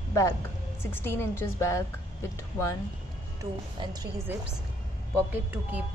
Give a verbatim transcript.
Bag, sixteen inches bag with one, two and three zips. Pocket to keep